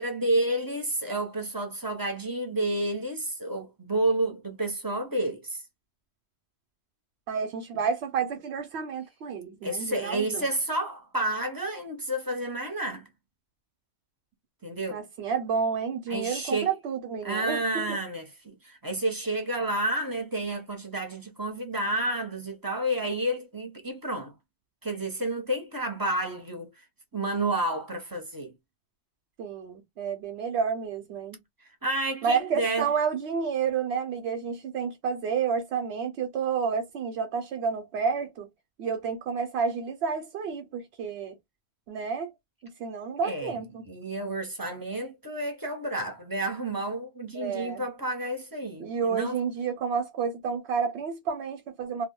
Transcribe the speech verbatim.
deles, é o pessoal do salgadinho deles, o bolo do pessoal deles. Aí a gente vai e só faz aquele orçamento com eles, né? Esse, aí você só paga e não precisa fazer mais nada. Entendeu? Assim é bom, hein? Dinheiro che... compra tudo, menina. Ah, minha filha. Aí você chega lá, né? Tem a quantidade de convidados e tal, e aí e, e pronto. Quer dizer, você não tem trabalho manual para fazer. Sim, é bem melhor mesmo, hein? Ai, Mas a questão der. é o dinheiro, né, amiga? A gente tem que fazer orçamento e eu tô, assim, já tá chegando perto e eu tenho que começar a agilizar isso aí, porque, né? Senão não dá é, tempo. E o orçamento é que é o brabo, né? Arrumar o din-din é. para pagar isso aí. E hoje não... em dia, como as coisas estão caras, principalmente para fazer uma